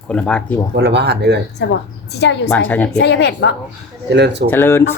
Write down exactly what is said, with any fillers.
คนละบ้านที่บ่คนละบ้านเด้อใช่บ่ที่เจ้าอยู่ไสชัยเพชรบ่เจริญสุขเจริญ